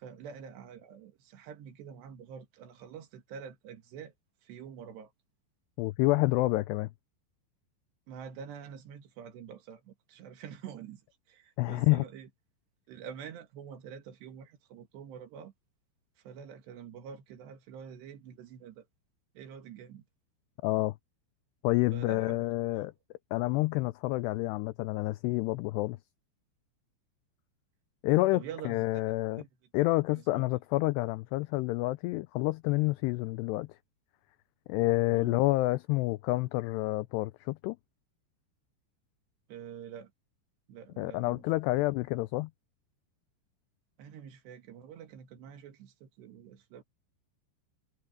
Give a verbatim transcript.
فلا لا ع- سحبني كده معاه انبهرت، انا خلصت الثلاث اجزاء في يوم ورا بعض. وفي واحد رابع كمان. ما ده انا انا سمعته في بعدين بقى بصراحه، ما كنتش عارف ان هو نزل. بس انا ايه، للامانه هما ثلاثه في يوم واحد خبطتهم ورا بعض. فلا لا كان انبهار كده، عارف الواد ده ايه ابن اللذينه ده، ايه الواد الجامد. اه طيب فلا حبيته بصراحه. آه، انا ممكن اتفرج عليه عامة، انا ناسيه برضه خالص. ايه رأيك طب يلا نس- ده انا آه، بحبه ايه جدا، رأيك يا اسطى، انا نسمعه سوا. بتفرج على مسلسل دلوقتي، خلصت منه سيزون دلوقتي، آه، اللي اه. هو اسمه كاونتر بارت، شفته؟ آه، لا لا آه، لا انا لا قلت مش لك عليه قبل كده صح؟ انا مش فاكر، ما بقول لك انا كان معايا شويه ليستات والافلام.